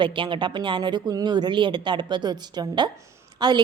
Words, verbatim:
വെക്കാം കേട്ടോ. അപ്പോൾ ഞാനൊരു കുഞ്ഞു ഉരുളി എടുത്ത് അടുപ്പത്ത് വെച്ചിട്ടുണ്ട്. അതിലേക്ക്